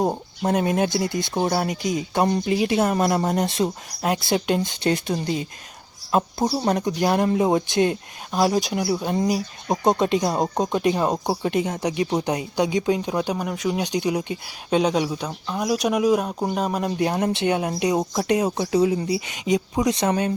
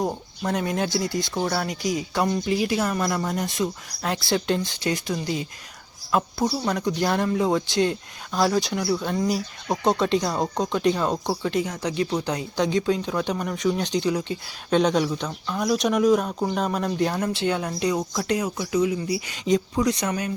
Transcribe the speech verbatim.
మనం ఎనర్జీని తీసుకోవడానికి కంప్లీట్గా మన మనసు యాక్సెప్టెన్స్ చేస్తుంది. అప్పుడు మనకు ధ్యానంలో వచ్చే ఆలోచనలు అన్నీ ఒక్కొక్కటిగా ఒక్కొక్కటిగా ఒక్కొక్కటిగా తగ్గిపోతాయి. తగ్గిపోయిన తర్వాత మనం శూన్య స్థితిలోకి వెళ్ళగలుగుతాం. ఆలోచనలు రాకుండా మనం ధ్యానం చేయాలంటే ఒక్కటే ఒక టూల్ ఉంది. ఎప్పుడు సమయం